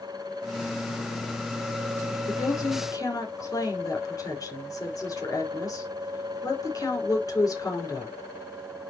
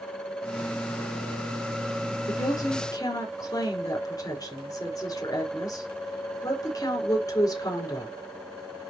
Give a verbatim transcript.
"The guilty cannot claim that protection," said Sister Agnes. "Let the Count look to his conduct.